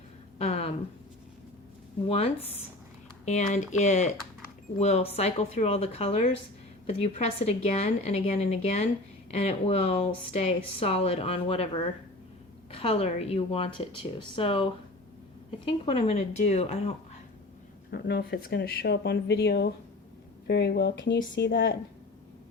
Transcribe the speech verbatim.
um, once and it will cycle through all the colors, but you press it again and again and again and it will stay solid on whatever color you want it to. So I think what I'm going to do, I don't, I don't know if it's going to show up on video very well. Can you see that?